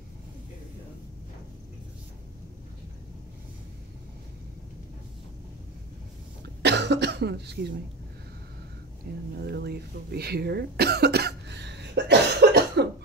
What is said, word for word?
Excuse me. And another leaf over here.